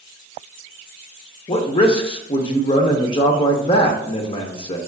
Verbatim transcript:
What risks would you run in a job like that? Ned Land said.